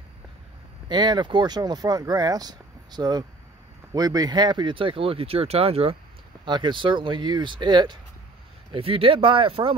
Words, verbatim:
and of course on the front grass. So we'd be happy to take a look at your Tundra. I could certainly use it. If you did buy it from